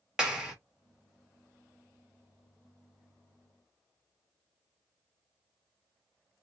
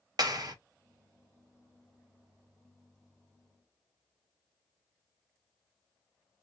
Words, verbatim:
(no speech)